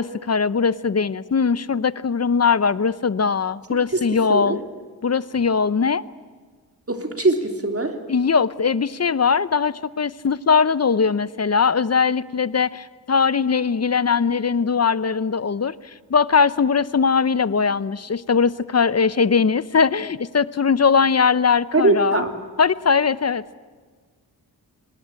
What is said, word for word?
Burası kara, burası deniz. Hmm, şurada kıvrımlar var. Burası dağ, burası çizgisi yol. Mi? Burası yol. Ne? Ufuk çizgisi mi? Yok, e, bir şey var. Daha çok böyle sınıflarda da oluyor mesela. Özellikle de tarihle ilgilenenlerin duvarlarında olur. Bakarsın burası maviyle boyanmış. İşte burası kar, e, şey deniz. İşte turuncu olan yerler kara. Harita. Harita, evet evet.